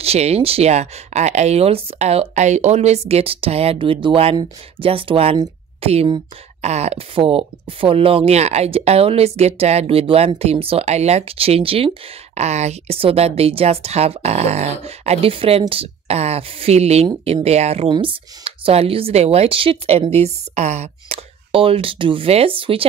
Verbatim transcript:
change. Yeah, I, I also I, I always get tired with one just one theme uh for for long. Yeah, I, I always get tired with one theme, so I like changing uh so that they just have a, a different uh feeling in their rooms. So I'll use the white sheets and these uh old duvets, which